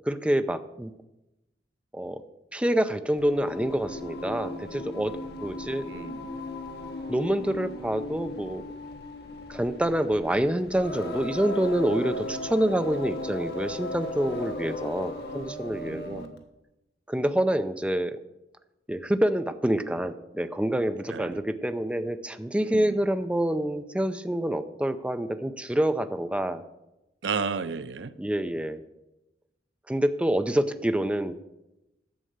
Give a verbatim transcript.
그렇게 막 음 어 피해가 갈 정도는 아닌 것 같습니다. 대체적 어 뭐지 논문들을 봐도 뭐 간단한 뭐 와인 한 잔 정도 이 정도는 오히려 더 추천을 하고 있는 입장이고요, 심장 쪽을 위해서, 컨디션을 위해서. 근데 허나 인제 예 흡연은 나쁘니까 네 건강에 무조건 안 네. 좋기 때문에 그 '장기 계획을 한번 세우시는 건 어떨까.' 합니다. 좀 줄여 가든가. 아 예예. 예예. 근데 또 어디서 듣기로는